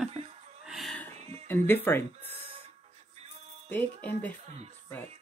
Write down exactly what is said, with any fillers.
Indifferent. Big indifferent, but